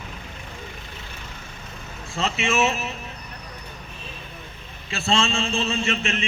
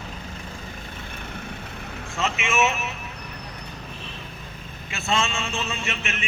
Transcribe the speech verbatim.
साथियों, किसान अंदोलन जब दिल्ली